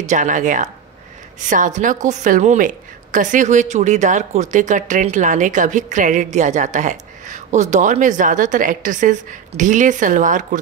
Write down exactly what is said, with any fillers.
जाना गया। साधना को फिल्मों में कसे हुए चूड़ीदार कुर्ते का ट्रेंड लाने का भी क्रेडिट दिया जाता है। उस दौर में ज़्यादातर एक्ट्रेसेस ढीले सलवार कुर्ते